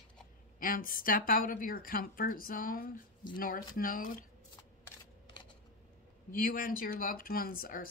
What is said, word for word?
and step out of your comfort zone. North Node. You and your loved ones are